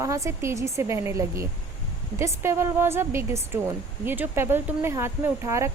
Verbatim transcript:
वहाँ से तेजी से बहने लगी। This payable was a big stone, ये जो पेबल तुमने हाथ में उठा रखा